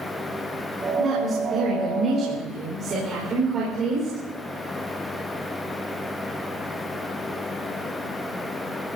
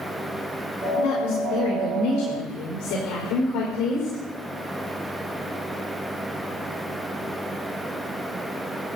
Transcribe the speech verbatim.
That was very good-natured of you, said Catherine, quite pleased.